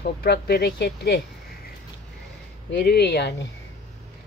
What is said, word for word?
Toprak bereketli. Veriyor yani.